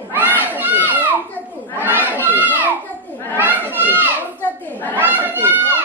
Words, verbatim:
Bharatati. Bharatati. Bharatati. Bharatati. Bharatati. Bharatati.